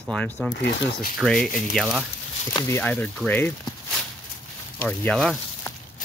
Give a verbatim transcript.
limestone pieces, it's gray and yellow. It can be either gray or yellow.